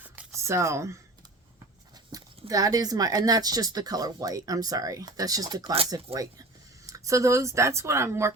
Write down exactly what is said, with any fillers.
So that is my, and that's just the color white. I'm sorry. That's just the classic white. So those, that's what I'm working